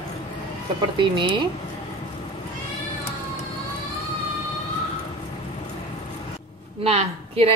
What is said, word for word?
Seperti ini. Nah, kira